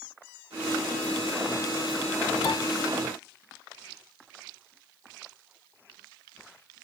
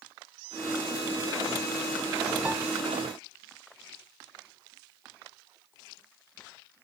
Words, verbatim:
(no speech)